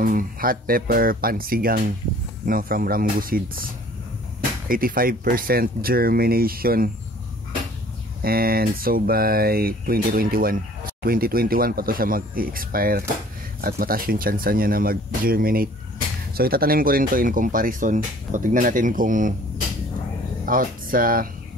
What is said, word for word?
Um, hot pepper pansigang, no, from Ramgo Seeds. eighty-five percent germination. And so by twenty twenty-one. twenty twenty-one pa to siya mag-expire. At mataas yung chance niya na mag-germinate. So itatanim ko rin to in comparison. So tignan natin kung out sa